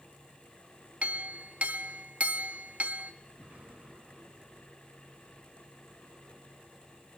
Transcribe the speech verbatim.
(no speech)